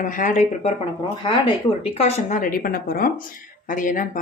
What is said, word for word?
நம்ம hair dye prepare பண்ண போகிறோம். ஹேர் டைக்கு ஒரு டிகாஷன் தான் ரெடி பண்ண போகிறோம். அது என்னன்னு